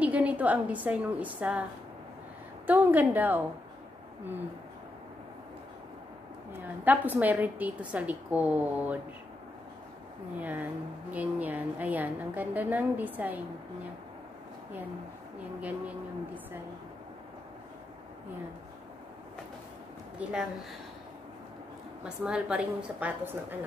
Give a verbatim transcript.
Ganito ang design ng isa. Ito, ang ganda, oh. Hmm. Ayan. Tapos, may red dito sa likod. Ayan. Ganyan. Ayan. Ang ganda ng design. Ayan. Ayan. Ayan. Ganyan yung design. Ayan. Hindi lang. Mas mahal pa rin yung sapatos ng anak.